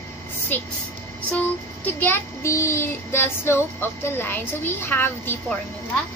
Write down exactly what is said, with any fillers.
six. So to get the, the slope of the line, so we have the formula.